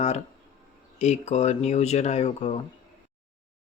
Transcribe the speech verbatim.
एक नियोजन आयोग